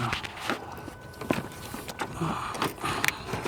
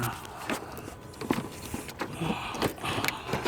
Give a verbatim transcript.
(no speech)